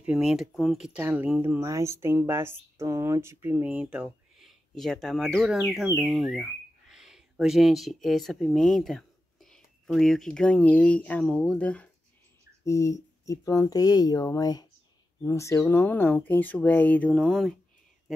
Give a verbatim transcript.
Pimenta, como que tá lindo, mas tem bastante pimenta, ó. E já tá madurando também, ó. Ô, gente, essa pimenta foi eu que ganhei a muda e, e plantei aí, ó. Mas não sei o nome, não. Quem souber aí do nome...